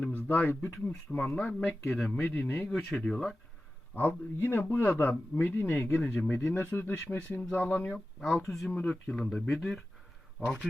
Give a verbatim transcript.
dahil bütün Müslümanlar Mekke'den Medine'ye göç ediyorlar. Yine burada Medine'ye gelince Medine Sözleşmesi imzalanıyor. altı yüz yirmi dört yılında Bedir, altı